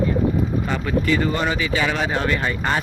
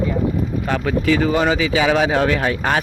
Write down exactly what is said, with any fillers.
આ બધી દુકાનોથી ત્યારબાદ હવે આ